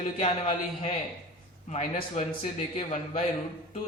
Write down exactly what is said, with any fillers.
value क्या आने वाली है, माइनस वन से देके वन बाई रूट टू